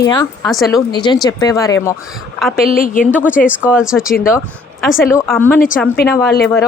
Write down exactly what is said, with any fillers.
అసలు నిజం చెప్పేవారేమో, ఆ పెళ్ళి ఎందుకు చేసుకోవాల్సి వచ్చిందో, అసలు అమ్మని చంపిన వాళ్ళెవరో